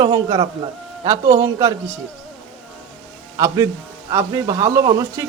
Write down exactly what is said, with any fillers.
অহংকার আপনার, এত অহংকার কিসের? আপনি আপনি ভালো মানুষ ঠিক